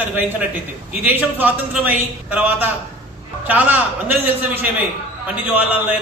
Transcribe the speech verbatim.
గ్రహించినట్టయితే ఈ దేశం స్వాతంత్రమై తర్వాత చాలా అందరికీ తెలిసిన విషయమే పండిత్ జవహర్లాల్ నెహ్రూ